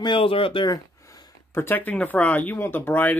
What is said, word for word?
males are up there protecting the fry. You want the brightest